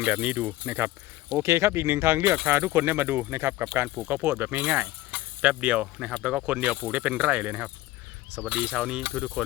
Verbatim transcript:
แบบนี้ดูนะครับโอเคครับอีกหนึ่งทางเลือกพาทุกคนได้มาดูนะครับกับการปลูกข้าวโพดแบบง่ายๆแป๊บเดียวนะครับแล้วก็คนเดียวปลูกได้เป็นไร่เลยนะครับสวัสดีเช้านี้ทุกๆคน